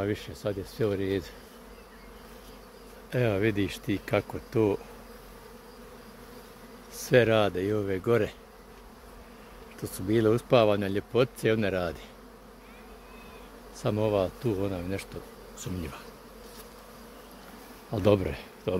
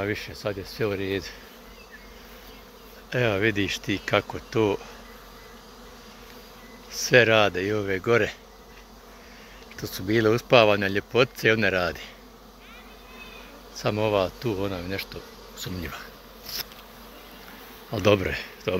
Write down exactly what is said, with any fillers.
A više sad je sve u redu. Evo vidiš ti kako to sve rade i ove gore. To su bile uspavane ljepotice i one radi. Samo ova tu, ona je nešto sumnjiva. Ali dobro je, dobro.